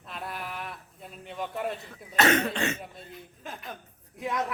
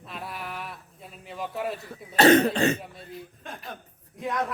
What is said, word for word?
ஆனா நீ உட்கார வச்சிருக்கேன்